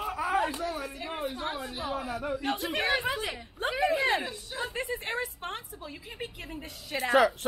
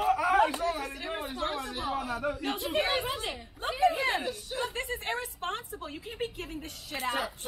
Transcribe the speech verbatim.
It's on, it's on, it's on, it's on. No, look at him. Look, this is irresponsible. You can't be giving this shit out. Sir,